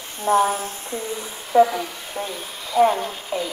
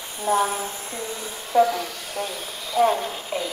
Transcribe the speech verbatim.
nine, two, seven, three, ten, eight.